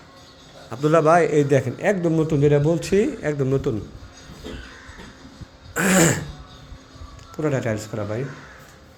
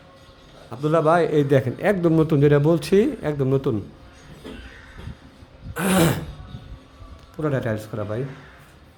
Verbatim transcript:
আব্দুল্লাহ ভাই এই দেখেন একদম নতুন, যেটা বলছি একদম নতুন, পুরোটা টাইলস করা ভাই।